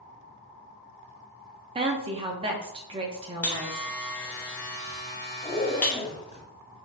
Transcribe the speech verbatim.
Fancy how vexed Drakestail was.